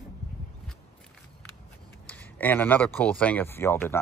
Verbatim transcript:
And another cool thing, if y'all did not